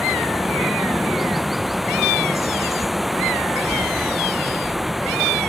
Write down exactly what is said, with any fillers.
(no speech)